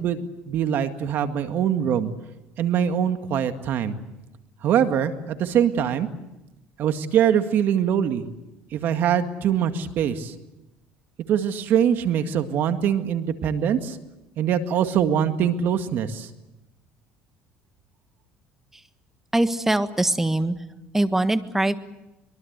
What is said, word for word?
would be like to have my own room and my own quiet time. However, at the same time, I was scared of feeling lonely if I had too much space. It was a strange mix of wanting independence and yet also wanting closeness. I felt the same. I wanted pri-